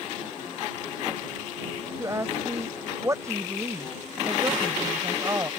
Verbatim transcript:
You ask me, what do you believe? I don't believe at all.